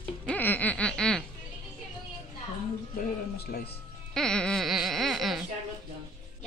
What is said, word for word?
Mm-mm-mm-mm. Mas slice. Mm-mm-mm-mm.